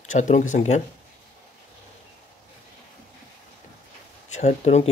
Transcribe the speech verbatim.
छात्रों की संख्या छात्रों की